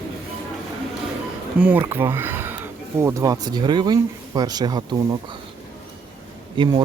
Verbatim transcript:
Морква по двадцять гривень, перший гатунок. І морква